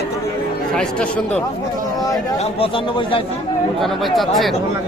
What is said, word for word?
সাইজটা সুন্দর, দাম পঁচানব্বই চাইছি, পঁচানব্বই চাচ্ছেন।